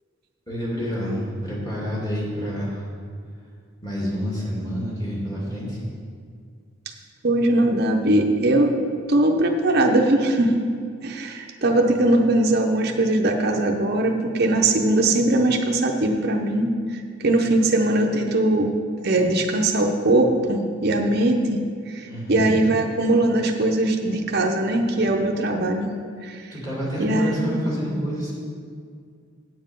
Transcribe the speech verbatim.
Oi, Gabriela. Preparada aí para mais uma semana que vem pela frente? Hoje, Nadab, eu tô preparada, vi. Tava tentando organizar algumas coisas da casa agora, porque na segunda sempre é mais cansativo para mim, porque no fim de semana eu tento é, descansar o corpo e a mente, e aí Uhum. vai acumulando as coisas de casa, né, que é o meu trabalho. Tu tava até E agora essa hora aí, fazendo coisas.